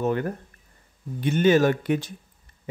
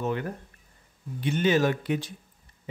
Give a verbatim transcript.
ಹೋಗಿದೆ ಗಿಲ್ಲಿ ಏಲಕ್ಕಿ